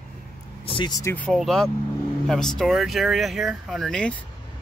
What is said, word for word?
Seats do fold up. Have a storage area here underneath.